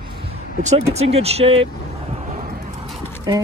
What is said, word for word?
Looks like it's in good shape.